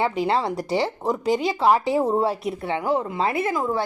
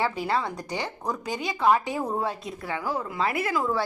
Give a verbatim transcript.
அப்படின்னா வந்துட்டு ஒரு பெரிய காட்டையே உருவாக்கி இருக்கிறாங்க, ஒரு மனிதன் உருவாக்கி